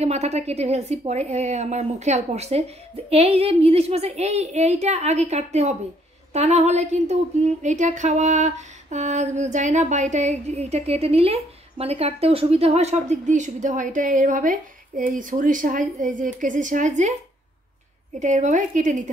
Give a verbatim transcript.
মাথাটা কেটে ফেলছি, পরে আমার খেয়াল পড়ছে এই যে ইলিশ মাছের এই এইটা আগে কাটতে হবে, তা না হলে কিন্তু এইটা খাওয়া যায় না, বা এটা এইটা কেটে নিলে মানে কাটতেও সুবিধা হয়, সব দিক দিয়ে সুবিধা হয়। এটা এভাবে এই ছুরির সাহায্যে এই যে কেচির সাহায্যে এটা এভাবে কেটে নিতে